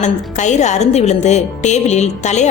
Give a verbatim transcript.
கயிறு அருந்து விழுந்து டேபிளில் தலை